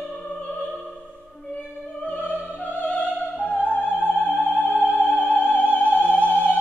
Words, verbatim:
(no speech)